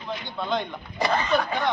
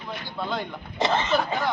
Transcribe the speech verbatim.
ಬಲ ಇಲ್ಲ. ಅದಕ್ಕೋಸ್ಕರ